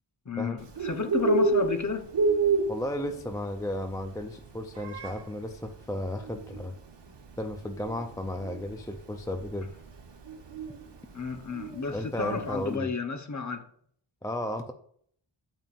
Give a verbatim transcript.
فاهم. مم. سافرت برا مصر قبل كده؟ والله لسه ما جا ما جاليش الفرصة، يعني مش عارف، أنا لسه في آخر ترم في الجامعة، فما جاليش الفرصة قبل كده. مم. مم. بس أنت تعرف أنت عن قول لي. دبي، انا اسمع عنها. آه آه